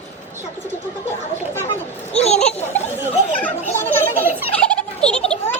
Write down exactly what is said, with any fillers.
সবকিছু ঠিকঠাক থাকলে অবশ্যই চার পাঁচ